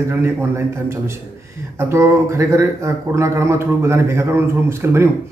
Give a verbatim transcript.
ની ઓનલાઈન તાલીમ ચાલુ છે. આ તો ખરેખર કોરોના કાળમાં થોડું બધાને ભેગા કરવાનું થોડું મુશ્કેલ બન્યું.